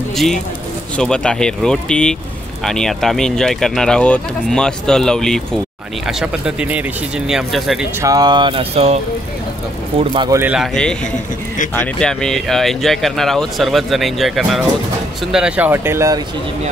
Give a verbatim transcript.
जी सोबत आहे रोटी आणि आता आम्ही एन्जॉय करणार आहोत मस्त लवली फूड। आणि अशा पद्धतीने ऋषीजींनी आमच्यासाठी छान असं फूड मागवलेलं आहे आणि ते आम्ही एन्जॉय करणार आहोत, सर्वच जण एन्जॉय करणार आहोत। सुंदर अशा हॉटेलला ऋषीजींनी